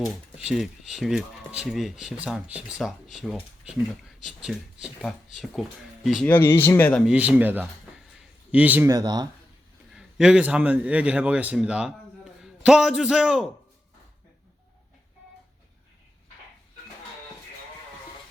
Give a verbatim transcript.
오, 십, 십일, 십이, 십삼, 십사, 십오, 십육, 십칠, 십팔, 십구, 이십. 여기 이십 미터입니다. 이십 미터. 이십 미터. 여기서 한번 얘기해 보겠습니다. 도와주세요!